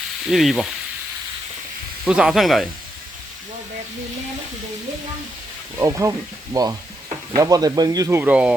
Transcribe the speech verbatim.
อีหลีบ่ผู้สาวทั้งใดแบบนี้แม่มันสิได้เล่นนำเอาเข้าบ่แล้วบ่ได้เบิ่ง YouTube ดอก